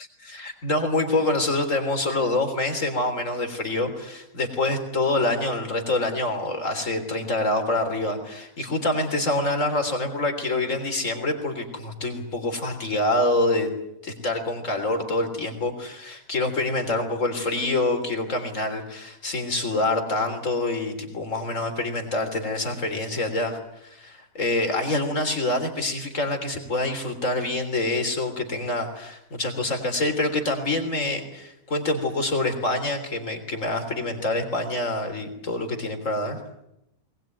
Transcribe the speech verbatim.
No, muy poco. Nosotros tenemos solo dos meses más o menos de frío. Después todo el año, el resto del año hace treinta grados para arriba. Y justamente esa es una de las razones por las que quiero ir en diciembre, porque como estoy un poco fatigado de, de estar con calor todo el tiempo, quiero experimentar un poco el frío, quiero caminar sin sudar tanto y tipo más o menos experimentar, tener esa experiencia ya. Eh, ¿hay alguna ciudad específica en la que se pueda disfrutar bien de eso, que tenga muchas cosas que hacer, pero que también me cuente un poco sobre España, que me, que me haga experimentar España y todo lo que tiene para dar?